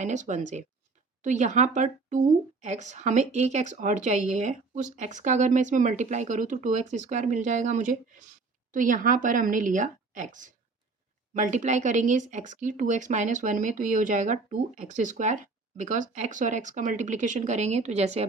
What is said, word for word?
Minus one से। तो यहाँ पर टू एक्स, हमें एक एक्स और चाहिए है, उस एक्स का अगर मैं इसमें मल्टीप्लाई करूँ तो टू एक्स स्क्वायर मिल जाएगा मुझे। तो यहाँ पर हमने लिया एक्स, मल्टीप्लाई करेंगे इस एक्स की टू एक्स माइनस वन में, तो ये हो जाएगा to x square, because x और एक्स का मल्टीप्लिकेशन करेंगे तो जैसे